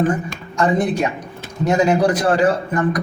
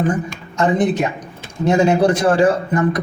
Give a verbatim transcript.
ഒന്ന് അറിഞ്ഞിരിക്കുക. ഇനി അതിനെക്കുറിച്ച് ഓരോ നമുക്ക്